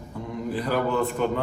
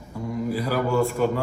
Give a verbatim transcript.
Гра була складна.